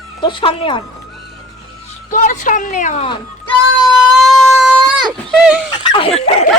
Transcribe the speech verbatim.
তোর সামনে আন, তোর সামনে আন।